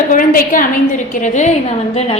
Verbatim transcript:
குழந்தைக்கு அமைந்திருக்கிறது. இவன் வந்து